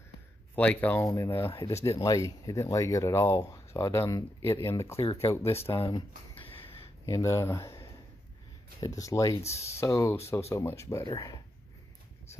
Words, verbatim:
flake on, and uh, it just didn't lay. It didn't lay good at all. So I done it in the clear coat this time, and uh, it just laid so, so, so much better.